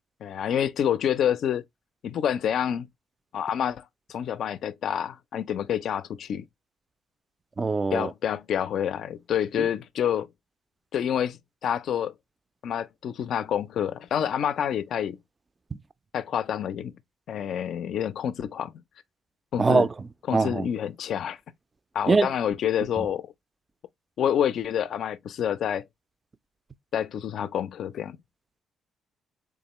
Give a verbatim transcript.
对啊，因为这个我觉得这个是你不管怎样啊，阿嬷从小把你带大，啊，你怎么可以叫她出去？不要哦，不要不要回来？对，就是就就因为她做阿妈督促她的功课了，当然阿嬷她也太太夸张了，严诶有点控制狂，控制哦，控制哦，欲很强啊。我当因为然我觉得说，我我也觉得阿嬷也不适合再再督促她功课这样。